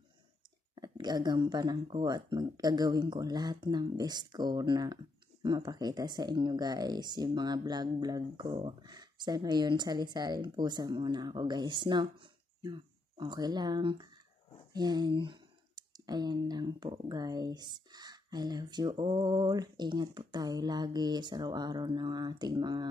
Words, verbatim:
At gagampanan ko at magagawin ko lahat ng best ko na mapakita sa inyo guys, yung mga vlog vlog ko. Sa ngayon, sali-salin pusa muna ako guys, no? Okay lang. Ayan. Ayan lang po guys. I love you all. Ingat po tayo lagi sa araw-araw ng ating mga